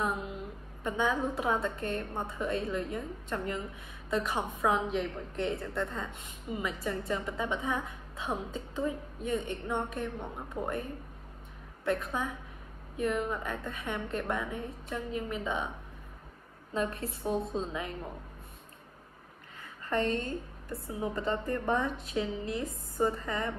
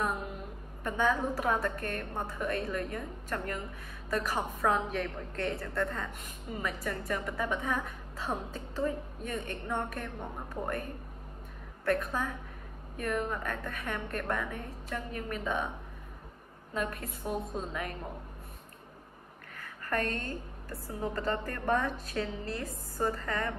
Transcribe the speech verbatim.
But that lúc ra ta kê mà thơ ấy lời nhớ chậm nhưng tôi confront vậy bởi kê chẳng ta thà mà chẳng chẳng bà ta bà ta thầm tích tuyết nhưng ignore kê mong á bộ ấy bởi khá nhưng mà ai ta ham kê bạn ấy chẳng nhưng mình đã nó peacefulខ្លួនឯងមកហើយប្រសិនបើបន្តទៀតបាទ Jenny សួរថា